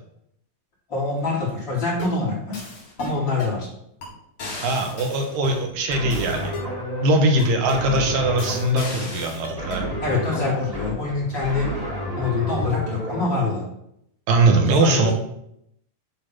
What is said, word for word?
Onlar da var. Özellikle olarak var. Ama onlar da var. Ha, o, o, o şey değil yani. Lobi gibi arkadaşlar arasında kuruluyor anladım. Evet, özel kuruluyor. Oyunun kendi modunda olarak yok ama vardı. Anladım. Ne olsun?